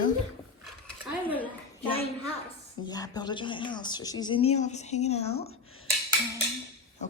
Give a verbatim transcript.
I want a giant house. Yeah, build a giant house. So she's in the office hanging out. And,